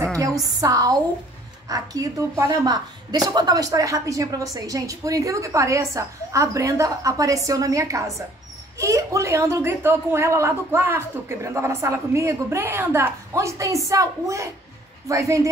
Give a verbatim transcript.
Esse aqui é o sal aqui do Panamá. Deixa eu contar uma história rapidinha pra vocês, gente. Por incrível que pareça, a Brenda apareceu na minha casa. E o Leandro gritou com ela lá do quarto, porque a Brenda tava na sala comigo. Brenda, onde tem sal? Ué, vai vender